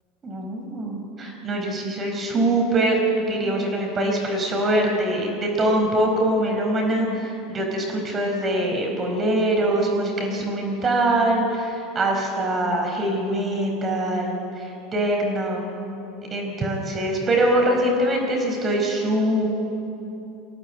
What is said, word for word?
Oh. No, yo sí soy súper, diríamos en mi país, crossover de, de todo un poco, melómana. Yo te escucho desde boleros, música instrumental, hasta heavy metal, techno. Entonces, pero recientemente sí estoy súper